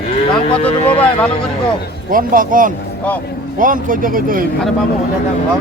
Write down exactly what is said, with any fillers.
দাম কত দেবো ভাই ভালো করে কো কোন বা কোন কোন কইতে কইতে আরে বাবু